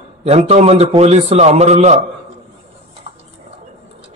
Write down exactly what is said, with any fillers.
ఎంతో మంది పోలీసుల అమరుల